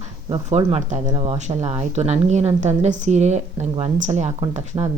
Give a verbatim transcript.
ಇವಾಗ ಫೋಲ್ಡ್ ಮಾಡ್ತಾ ಇದ್ದಲ್ಲ ವಾಶೆಲ್ಲ ಆಯಿತು. ನನಗೇನಂತಂದರೆ ಸೀರೆ ನನಗೆ ಒಂದು ಸಲ ಹಾಕೊಂಡ ತಕ್ಷಣ